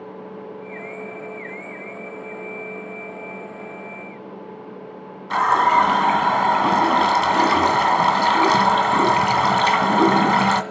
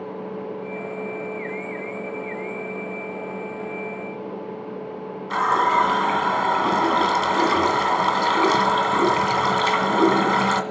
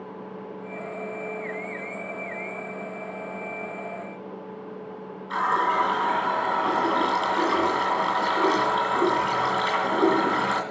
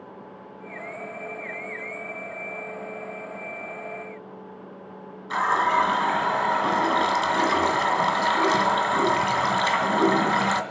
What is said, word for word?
(no speech)